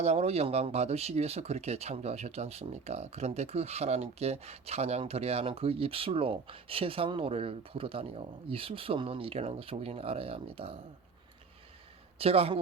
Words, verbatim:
찬양으로 영광 받으시기 위해서 그렇게 창조하셨지 않습니까? 그런데 그 하나님께 찬양 드려야 하는 그 입술로 세상 노래를 부르다니요, 있을 수 없는 일이라는 것을 우리는 알아야 합니다. 제가 한국